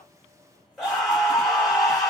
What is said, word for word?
(no speech)